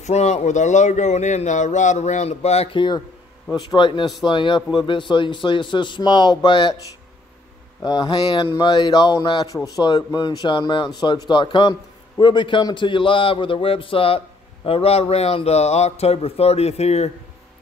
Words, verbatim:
front with our logo, and then uh, right around the back here, we'll straighten this thing up a little bit so you can see it says small batch, uh, handmade, all natural soap, moonshine mountain soaps dot com. We'll be coming to you live with our website uh, right around uh, October thirtieth here.